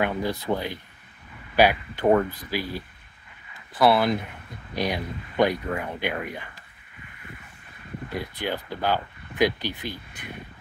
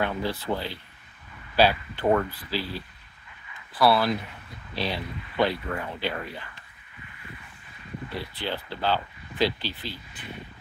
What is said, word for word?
around this way back towards the pond and playground area. It's just about fifty feet.